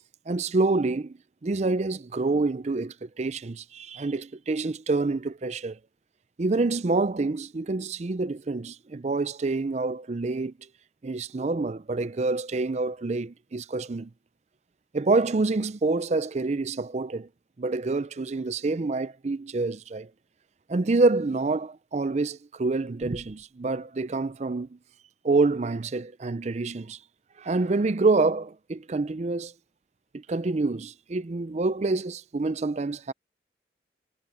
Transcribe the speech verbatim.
And slowly, these ideas grow into expectations, and expectations turn into pressure. Even in small things, you can see the difference. A boy staying out late is normal, but a girl staying out late is questioned. A boy choosing sports as career is supported, but a girl choosing the same might be judged, right? And these are not always cruel intentions, but they come from old mindset and traditions. And when we grow up, it continues. It continues in workplaces. Women sometimes have